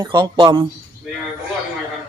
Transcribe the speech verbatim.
ของปลอม